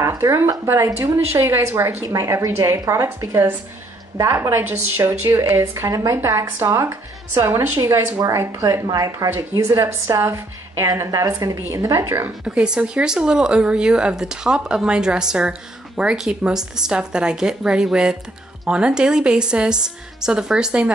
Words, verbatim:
bathroom, but I do want to show you guys where I keep my everyday products, because that what I just showed you is kind of my back stock. So I want to show you guys where I put my Project Use It Up stuff, and that is going to be in the bedroom. Okay, so here's a little overview of the top of my dresser where I keep most of the stuff that I get ready with on a daily basis. So the first thing that